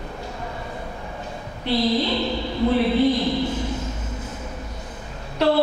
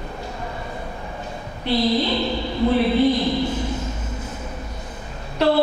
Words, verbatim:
ती मुलगी. तो